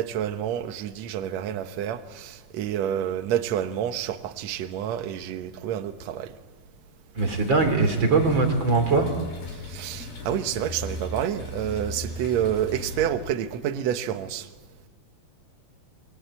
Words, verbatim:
Naturellement, je lui ai dit que j'en avais rien à faire et euh, naturellement, je suis reparti chez moi et j'ai trouvé un autre travail. Mais c'est dingue. Et c'était quoi comme, comme emploi? Ah oui, c'est vrai que je t'en ai pas parlé. Euh, c'était euh, expert auprès des compagnies d'assurance.